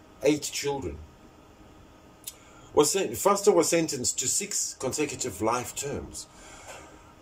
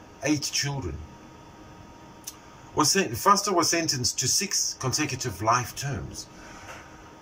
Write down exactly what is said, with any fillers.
eight children. Was sent, Foster was sentenced to six consecutive life terms.